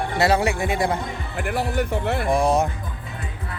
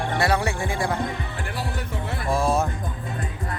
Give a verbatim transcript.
ไหนลองเล่นตัวนี้ได้ไหมเดี๋ยวลองเล่นสดเลยอ๋อ